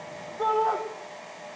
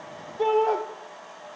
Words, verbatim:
Philip!